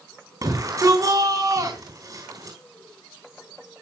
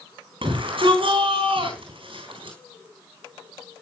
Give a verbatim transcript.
Come on!